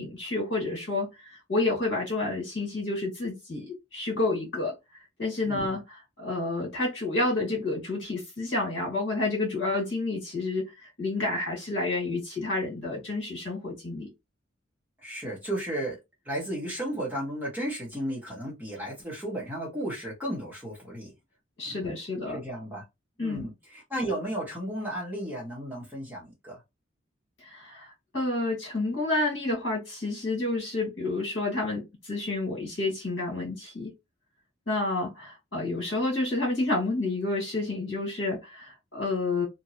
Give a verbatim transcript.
隐去，或者说我也会把重要的信息就是自己虚构一个。但是呢，呃，它主要的这个主体思想呀，包括它这个主要的经历，其实灵感还是来源于其他人的真实生活经历。是，就是来自于生活当中的真实经历，可能比来自书本上的故事更有说服力。是的，是是的，这样吧？嗯。嗯，那有没有成功的案例呀？能不能分享一个？呃，成功的案例的话，其实就是比如说他们咨询我一些情感问题，那呃，有时候就是他们经常问的一个事情就是，呃